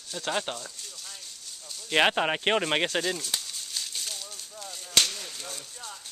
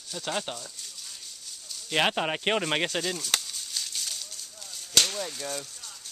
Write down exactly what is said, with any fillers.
That's what I thought. Yeah, I thought I killed him. I guess I didn't. He'll let go.